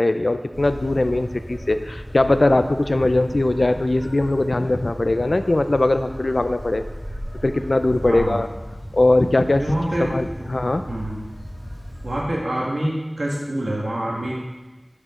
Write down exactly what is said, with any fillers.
Area और कितना दूर है मेन सिटी से, क्या पता रात को कुछ इमरजेंसी हो जाए, तो ये भी हम लोग को ध्यान रखना पड़ेगा ना कि मतलब अगर हॉस्पिटल भागना पड़े तो फिर कितना दूर पड़ेगा और क्या क्या संभाल। हाँ हाँ। वहाँ पे आर्मी का स्कूल है, वहाँ आर्मी